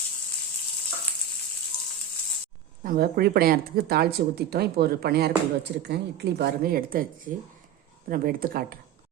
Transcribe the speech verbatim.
நம்ம குழி பணியாரத்துக்கு தாளித்து ஊற்றிட்டோம். இப்போ ஒரு பணியாரக்கல் வச்சுருக்கேன். இட்லி பாருங்கள் எடுத்தாச்சு. நம்ம எடுத்து காட்டுறேன்.